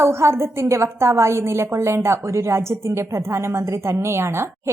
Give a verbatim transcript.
സൗഹാർദ്ദത്തിന്റെ വക്താവായി നിലകൊള്ളേണ്ട ഒരു രാജ്യത്തിന്റെ പ്രധാനമന്ത്രി തന്നെയാണ്